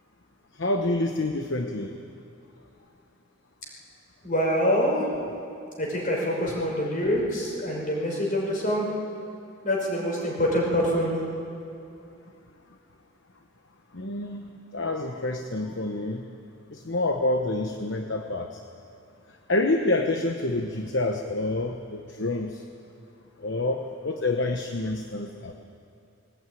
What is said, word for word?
How do you listen differently? Well, I think I focus more on the lyrics and the message of the song. That's the most important part for me. That's interesting for me. It's more about the instrumental part. I really pay attention to the guitars or the drums or whatever instrument stands out.